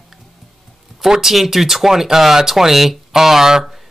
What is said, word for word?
fourteen through twenty, uh, twenty are